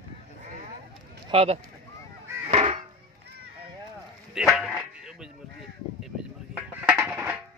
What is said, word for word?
खादा